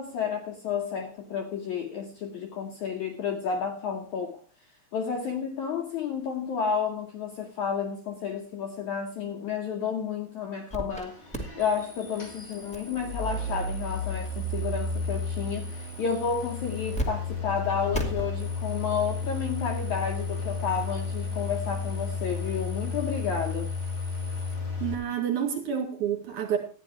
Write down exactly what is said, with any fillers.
Você era a pessoa certa para eu pedir esse tipo de conselho e para eu desabafar um pouco. Você é sempre tão, assim, pontual no que você fala e nos conselhos que você dá, assim, me ajudou muito a me acalmar. Eu acho que eu tô me sentindo muito mais relaxada em relação a essa insegurança que eu tinha e eu vou conseguir participar da aula de hoje com uma outra mentalidade do que eu tava antes de conversar com você, viu? Muito obrigada. Nada, não se preocupa. Agora,